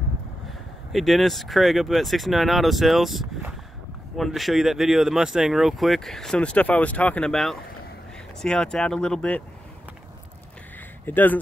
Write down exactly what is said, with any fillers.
Hey Dennis, Craig up at sixty-nine Auto Sales. Wanted to show you that video of the Mustang real quick. Some of the stuff I was talking about. See how it's out a little bit? It doesn't